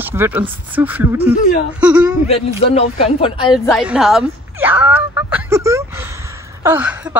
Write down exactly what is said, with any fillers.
wird uns zufluten. Ja. Wir werden den Sonnenaufgang von allen Seiten haben. Ja. Ach,